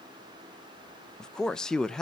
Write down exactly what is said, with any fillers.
Of course, he would